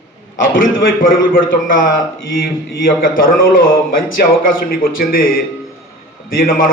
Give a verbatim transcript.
అభివృద్ధి వైపు పరుగులు పెడుతున్న ఈ ఈ యొక్క తరుణంలో మంచి అవకాశం మీకు వచ్చింది. దీన్ని మనం